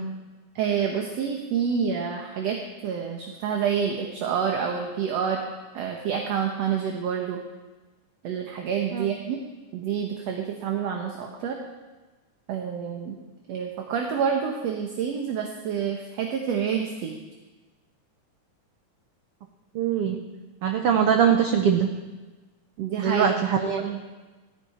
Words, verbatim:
آآ بُصّي، في آه، حاجات آه، شُفتها زي الإتش آر أو الPR، آآ في account manager برضه. الحاجات دي إمم. يعني، دي بتخلّيكِ تتعاملي مع الناس أكتر. آمم آآ فكّرت برضه في الsales بس آه، في حتّة الreal estate. أوكي. على فكرة الموضوع ده منتشر جدًا دي حقيقة. دلوقتي حاليًا.